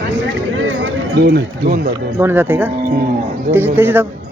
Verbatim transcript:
दोन दोन दोन जाते का त्याची त्याची दाखव